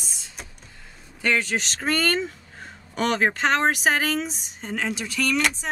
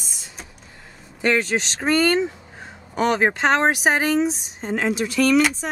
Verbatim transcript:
There's your screen, all of your power settings and entertainment settings.